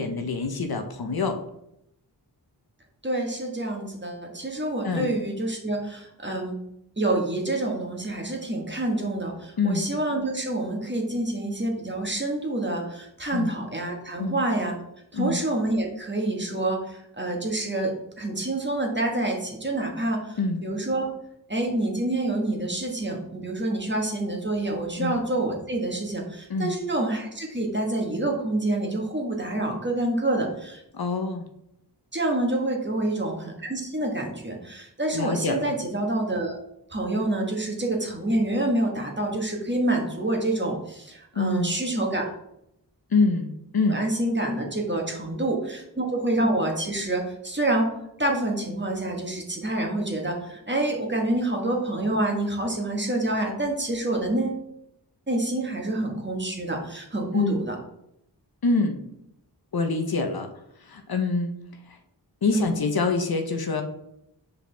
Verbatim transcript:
的联系的朋友。对，是这样子的。其实我对嗯。于就是，嗯，友谊这种东西还是挺看重的。我希嗯。望就是我们可以进行一些比较深度的探嗯，讨呀、谈话嗯，呀，同时嗯。我们也可以说，呃，就是很轻松地待在一起。就哪怕比嗯。如说，哎，你今天有你的事情，你比如说你需要写你的作业，我需要嗯。做我自己的事情，但是嗯。我们还是可以待在一个空间里，就互不打扰，各干各的。哦。这样呢，就会给我一种很安心的感觉。但是我了解了。现在结交到的朋友呢，就是这个层面远远没有达到，就是可以满足我这种，呃，嗯。需求感嗯，嗯。安心感的这个程度。那就会让我其实虽然大部分情况下就是其他人会觉得，哎，我感觉你好多朋友啊，你好喜欢社交呀，但其实我的内内心还是很空虚的，很孤独嗯。的。嗯，我理解了。嗯，你想结交一些就说